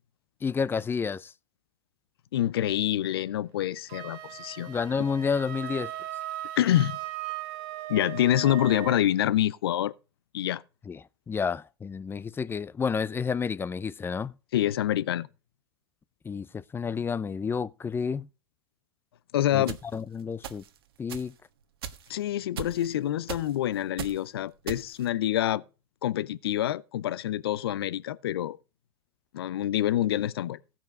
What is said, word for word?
Iker Casillas. Increíble, no puede ser la posición. Ganó el Mundial en dos mil diez. Pues. Ya, tienes una oportunidad para adivinar mi jugador y ya. Sí, ya, me dijiste que... Bueno, es, es de América, me dijiste, ¿no? Sí, es americano. Y se fue a una liga mediocre. O sea... Está dando su pick. Sí, sí, por así decirlo, no es tan buena la liga. O sea, es una liga competitiva, comparación de todo Sudamérica, pero no, un nivel mundial no es tan bueno.